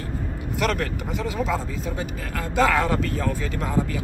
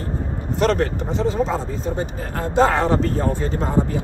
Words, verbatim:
ثروبيت. طبعا ثروبيت مو بعربي، ثروبيت باع عربيه او في دماء عربيه.